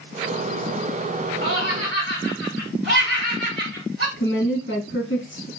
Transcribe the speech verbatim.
Commended by perfect